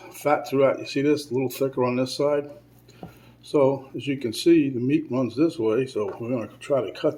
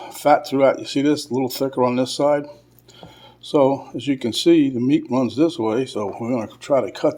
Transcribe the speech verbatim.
fat throughout. You see this? A little thicker on this side. So as you can see, the meat runs this way, so we're going to try to cut